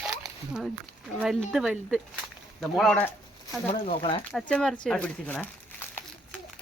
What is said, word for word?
വലുത് വലുത് അച്ഛൻ മറിച്ച്